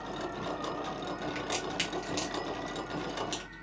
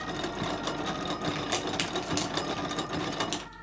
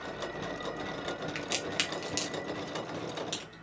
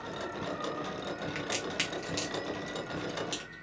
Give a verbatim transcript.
(no speech)